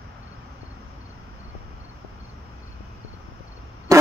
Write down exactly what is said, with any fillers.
(no speech)